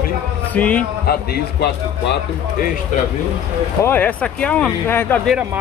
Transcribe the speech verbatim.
Sim. A Diesel quatro por quatro extra, viu? Ó, oh, essa aqui é uma e... verdadeira marca.